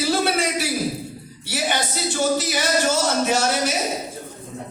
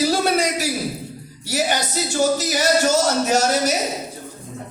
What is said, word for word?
illuminating, ये ऐसी ज्योति है जो अंधेरे में